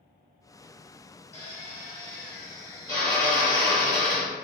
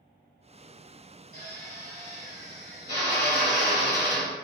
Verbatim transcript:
(no speech)